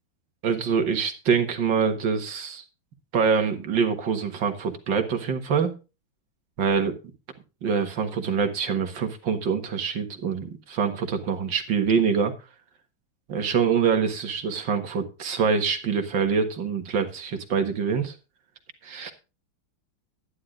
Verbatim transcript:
Also ich denke mal, dass Bayern Leverkusen Frankfurt bleibt auf jeden Fall, weil ja, Frankfurt und Leipzig haben ja fünf Punkte Unterschied und Frankfurt hat noch ein Spiel weniger. Ja, schon unrealistisch, dass Frankfurt zwei Spiele verliert und Leipzig jetzt beide gewinnt.